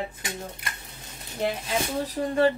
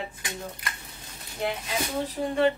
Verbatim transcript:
ছিল যে এত সুন্দর